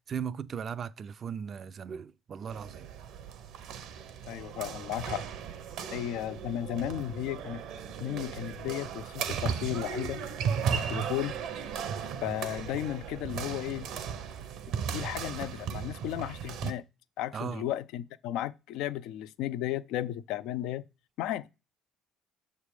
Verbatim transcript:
زي ما كنت بلعبها على التليفون آه، زمان والله العظيم. ايوه فعلا معاك حق. هي زمان زمان هي كانت مني كانت ديت وسيله الترفيه الوحيده على التليفون. فدايما كده اللي هو ايه، دي الحاجه النادره مع الناس كلها معهاش تليفونات. عكس اه دلوقتي انت لو معاك لعبه السنيك ديت، لعبه التعبان ديت، ما عادي.